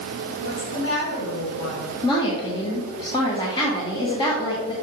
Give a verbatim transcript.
What's the matter, little one? My opinion, as far as I have any, is about like the